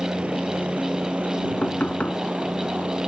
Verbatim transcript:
(no speech)